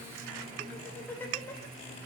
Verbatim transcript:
(no speech)